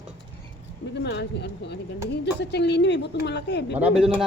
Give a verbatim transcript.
Hindi naman alis ng alis ng alis. Hindi doon sa Changlini may butong malaki. Marami doon na